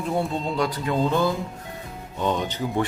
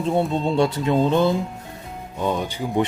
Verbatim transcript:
중원 부분 같은 경우는 어, 지금 보시